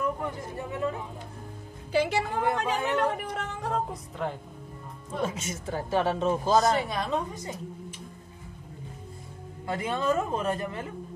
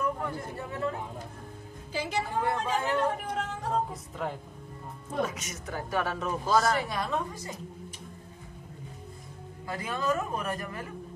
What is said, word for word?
Kengken ngomong aja kalau di orang ngerokok. Straight. Lagi straight tuh ada rokok ada. Sing anu sing. Ada yang ngerokok aja melu.